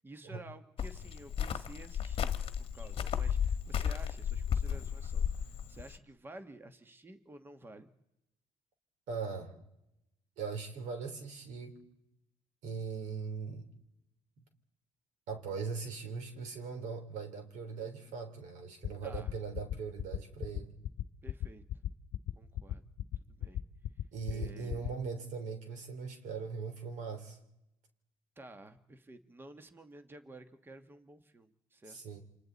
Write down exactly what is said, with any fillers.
Isso era algo que, assim, eu pensei em assistir por causa. Mas você acha, suas considerações são, você acha que vale assistir ou não vale? Ah, eu acho que vale assistir em... após assistir os que você vão dar- vai dar prioridade de fato, né? Eu acho que não vale a Tá, pena dar prioridade para ele. perfeito. Concordo. Tudo bem. E em um É, momento também que você não espera ver um filmaço. tá, perfeito. Não nesse momento de agora que eu quero ver um bom filme, certo? Sim.